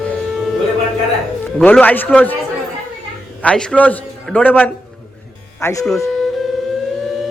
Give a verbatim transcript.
Golu eyes close, eyes close, डोळे बंद, eyes close.